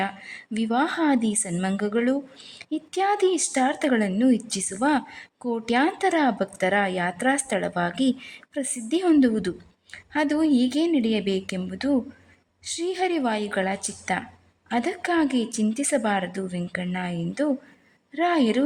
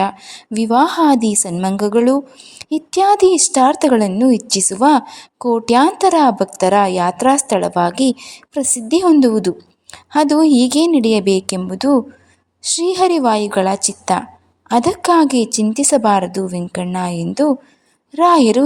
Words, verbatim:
ವಿವಾಹಾದಿ ಸನ್ಮಂಗಗಳು ಇತ್ಯಾದಿ ಇಷ್ಟಾರ್ಥಗಳನ್ನು ಇಚ್ಛಿಸುವ ಕೋಟ್ಯಾಂತರ ಭಕ್ತರ ಯಾತ್ರಾ ಸ್ಥಳವಾಗಿ ಪ್ರಸಿದ್ಧಿ ಹೊಂದುವುದು. ಅದು ಹೀಗೆ ನಡೆಯಬೇಕೆಂಬುದು ಶ್ರೀಹರಿವಾಯುಗಳ ಚಿತ್ತ. ಅದಕ್ಕಾಗಿ ಚಿಂತಿಸಬಾರದು ವೆಂಕಣ್ಣ ಎಂದು ರಾಯರು